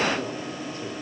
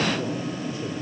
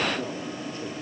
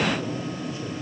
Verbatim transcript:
(no speech)